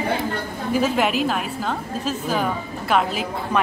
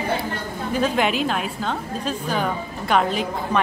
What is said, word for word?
This is very nice, na? This is uh, garlic.